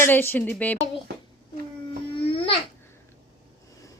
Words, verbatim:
Şimdi baby.